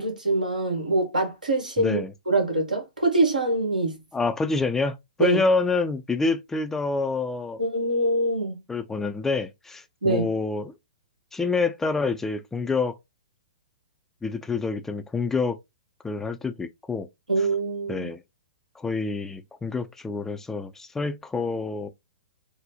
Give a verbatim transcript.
그렇지만 뭐 맡으신 네. 뭐라 그러죠? 포지션이 있 아 포지션이요? 네. 포지션은 미드필더를 오. 보는데 네. 뭐 팀에 따라 이제 공격 미드필더이기 때문에 공격을 할 때도 있고 오. 네. 거의 공격적으로 해서 스트라이커